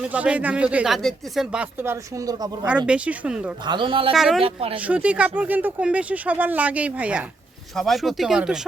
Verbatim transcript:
আরো বেশি সুন্দর। কারণ সুতি কাপড় কিন্তু কম বেশি সবার লাগেই ভাইয়া, সবাই সুতি কিন্তু